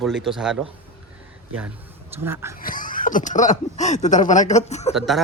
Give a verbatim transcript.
full dito sa ano. Yan. Sumuna. Tantara. Tantara panakot. Tantara.